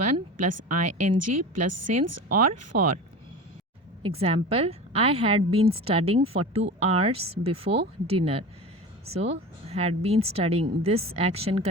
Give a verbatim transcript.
one plus ing plus since or for. Example, I had been studying for two hours before dinner. So, had been studying. This action